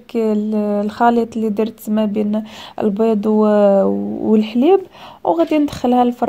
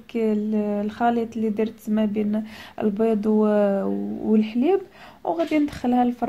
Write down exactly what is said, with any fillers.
الخليط اللي درت ما بين البيض والحليب وغادي ندخلها للفرن